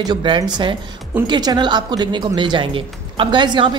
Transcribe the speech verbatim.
जो ब्रांड्स हैं उनके चैनल आपको देखने को मिल जाएंगे। अब गाइस यहाँ पे